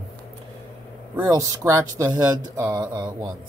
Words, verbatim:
real scratch the head uh, uh, ones.